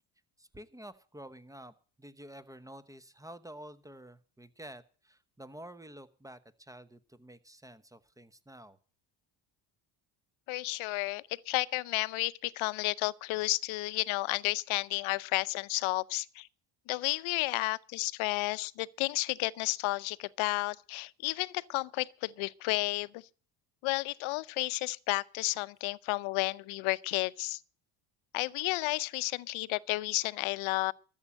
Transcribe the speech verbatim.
Speaking of growing up, did you ever notice how the older we get, the more we look back at childhood to make sense of things now? For sure. It's like our memories become little clues to, you know, understanding our present selves. The way we react to stress, the things we get nostalgic about, even the comfort food we crave, well, it all traces back to something from when we were kids. I realized recently that the reason I love